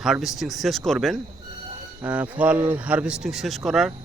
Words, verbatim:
Harvesting শেষ করবেন। ফল harvesting শেষ করার